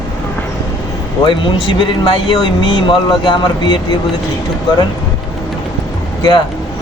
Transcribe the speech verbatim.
ওই মুন্সিবেরির মাইয়ে ওই মিম ওর লগে আমার বিয়ে টিয়ে বুঝে ঠিকঠাক করেন কে